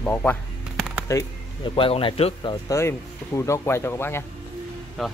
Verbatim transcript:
bỏ qua tí, giờ quay con này trước rồi tới khui đó quay cho các bác nha. Rồi